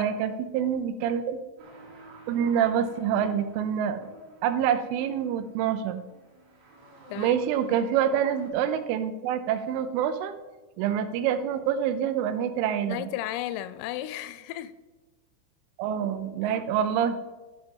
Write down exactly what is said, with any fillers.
كان في فيلم بيتكلم. كنا بصي هقول لك كنا قبل ألفين واتناشر. تمام. ماشي، وكان في وقتها ناس بتقول لك كان ساعة ألفين واتناشر لما تيجي ألفين واتناشر دي هتبقى نهاية نهاية العالم. العالم، اي. اه نهاية والله.